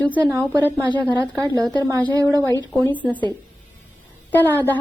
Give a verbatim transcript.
तुझं नाव परत माझ्या घरात काढलं तर माझ्या एवढं वाईट कोणीच नसेल. त्याला दहा